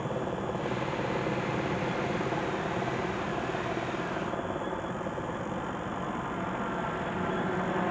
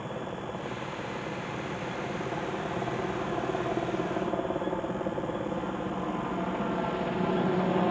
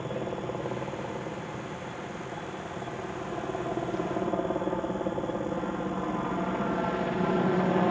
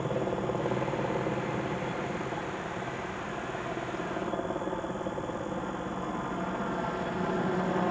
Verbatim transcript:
(no speech)